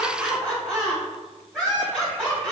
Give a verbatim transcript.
(no speech)